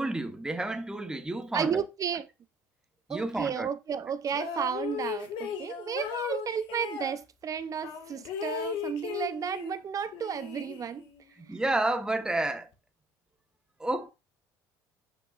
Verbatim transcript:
told you. They haven't told you. You Are found out. you came? You found Okay, out. okay, okay. I found out. Okay, maybe I'll tell my best friend or sister, something like that, but not to everyone. Yeah, but uh, oh,